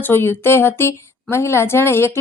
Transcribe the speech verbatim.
જોયું. તે હતી મહિલા જેણે એકલી